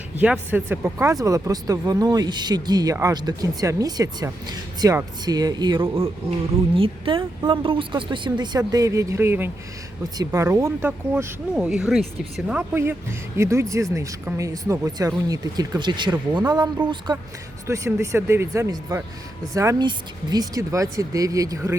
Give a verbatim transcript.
Я все це показувала, просто воно іще діє аж до кінця місяця. Ці акції і Рунітте ламбруска сто сімдесят дев'ять гривень, оці Барон також, ну і ігристі всі напої йдуть зі знижками. І знову ця Рунітте, тільки вже червона ламбруска сто сімдесят дев'ять замість, замість двісті двадцять дев'ять гривень.